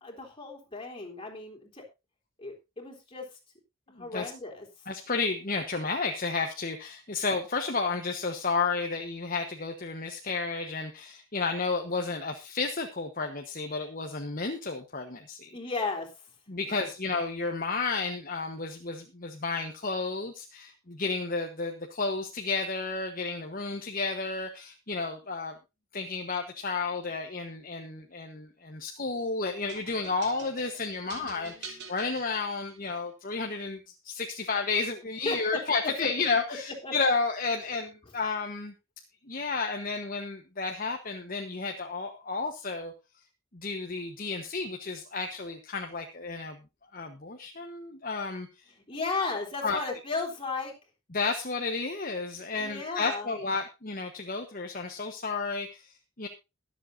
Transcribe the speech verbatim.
Uh, the whole thing, I mean, t it it was just That's horrendous. that's pretty, you know, traumatic to have to so, first of all, I'm just so sorry that you had to go through a miscarriage, and, you know, I know it wasn't a physical pregnancy, but it was a mental pregnancy. Yes. Because, you know, your mind, um, was was was buying clothes, getting the the the clothes together, getting the room together, you know, uh, thinking about the child, uh, in in in in school, and, you know, you're doing all of this in your mind, running around, you know, three hundred sixty-five days of the year type of thing, you know you know, and and, um, yeah, and then when that happened, then you had to al also do the D&C, which is actually kind of like an ab abortion, um, Yes, that's what it feels like. That's what it is, and that's a Yeah. lot, you know, to go through, so I'm so sorry, you